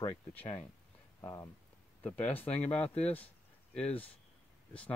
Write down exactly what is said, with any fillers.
break the chain. Um, the best thing about this is it's not